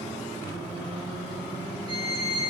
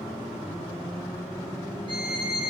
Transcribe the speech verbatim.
(no speech)